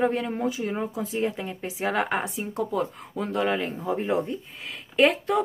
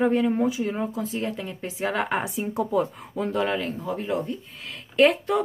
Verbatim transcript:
Vienen mucho y uno los consigue hasta en especial a, a cinco por un dólar en Hobby Lobby. Esto